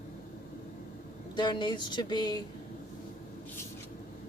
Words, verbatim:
there needs to be